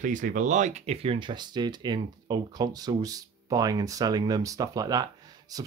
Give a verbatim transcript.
please leave a like if you're interested in old consoles, buying and selling them, stuff like that.